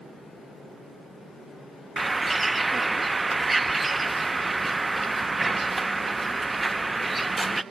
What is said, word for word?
(no speech)